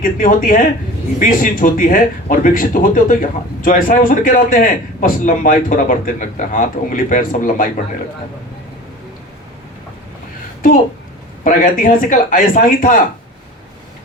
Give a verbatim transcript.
कितनी होती है? बीस इंच होती है। और विकसित होते होते तो जो ऐसा है उसके रहते हैं, बस लंबाई थोड़ा बढ़ते लगता है, हाथ उंगली पैर सब लंबाई बढ़ने लगता है। तो प्रागैतिहासिक काल ऐसा ही था।